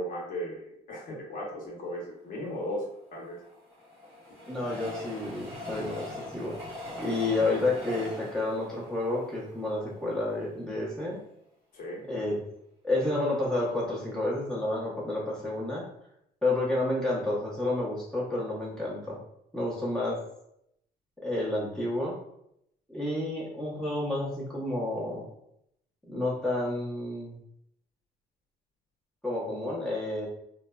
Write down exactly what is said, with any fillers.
más de, de cuatro o cinco veces, mínimo dos, tal vez. No, yo sí soy muy obsesivo. Y ahorita que sacaron otro juego que es como la secuela de, de ese, sí. eh, ese no me lo he pasado cuatro o cinco veces, no, no me lo pasé una, pero porque no me encantó, o sea, solo me gustó, pero no me encantó. Me gustó más el antiguo y un juego más así como no tan como común. Eh,